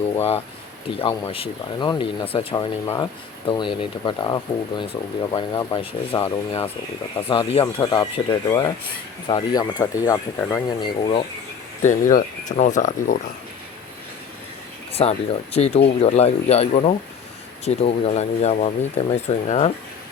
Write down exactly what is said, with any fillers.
ကဒီအောက်မှာရှိပါတယ်နော်ဒီ၂၆ရက်နေ့မှာသုံးရက်နေ့တစ်ပတ်တာဟိုတွင်းဆိုပြီးတော့ပိုင်းကပိုင်းရှဲဇာတို့များဆိုပြီးတော့ဇာတိကမထွက်တာဖြစ်တဲ့အတွက်ဇာတိကမထွက်သေးတာဖြစ်တဲ့တော့ညနေကိုတော့တင်ပြီးတော့ကျွန်တော်ဇာတိကိုထားစပြီးတော့ခြေတိုးပြီးတော့လိုက်လို့ရပြီပေါ့နော်ခြေတိုးပြီးတော့လိုက်လို့ရပါပြီတမိတ်ဆွေက